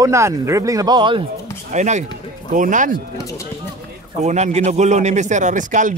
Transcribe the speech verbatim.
Kunan, dribbling the ball. Ay na, Kunan. Kunan ginugulo ni Mister Ariscaldo.